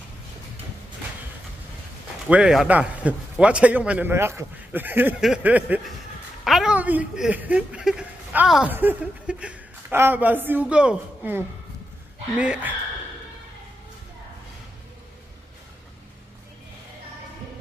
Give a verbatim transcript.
왜 야나 wacha hiyo maneno yako Arobi ah ah basi ugo mm. ni